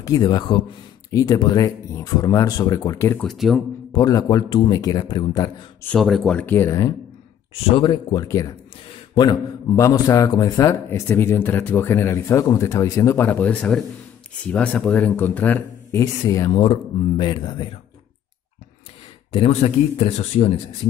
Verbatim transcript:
aquí debajo y te podré informar sobre cualquier cuestión por la cual tú me quieras preguntar, sobre cualquiera, ¿eh? Sobre cualquiera. Bueno, vamos a comenzar este vídeo interactivo generalizado, como te estaba diciendo, para poder saber si vas a poder encontrar ese amor verdadero. Tenemos aquí tres opciones.